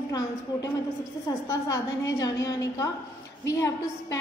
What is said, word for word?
Transport है, मतलब सबसे सस्ता साधन है जाने आने का। We have to spend